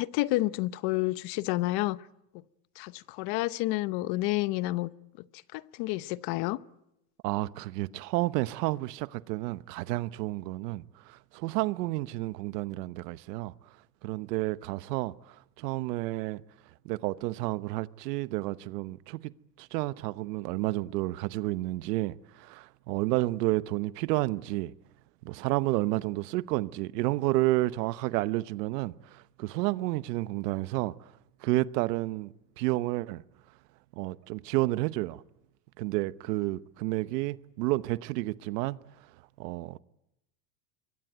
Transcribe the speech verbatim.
혜택은 좀 덜 주시잖아요. 뭐 자주 거래하시는 뭐 은행이나 뭐 뭐 팁 같은 게 있을까요? 아 그게 처음에 사업을 시작할 때는 가장 좋은 거는 소상공인진흥공단이라는 데가 있어요. 그런 데 가서 처음에 내가 어떤 사업을 할지, 내가 지금 초기 투자 자금은 얼마 정도를 가지고 있는지, 어, 얼마 정도의 돈이 필요한지, 뭐 사람은 얼마 정도 쓸 건지 이런 거를 정확하게 알려주면은 그 소상공인진흥공단에서 그에 따른 비용을 어, 좀 지원을 해줘요. 근데 그 금액이 물론 대출이겠지만 어,